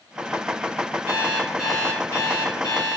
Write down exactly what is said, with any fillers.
(no speech)